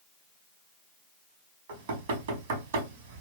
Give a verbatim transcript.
(no speech)